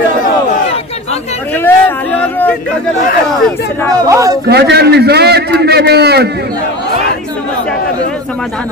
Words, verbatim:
काजल निषाद जिंदाबाद। समस्या का जो है समाधान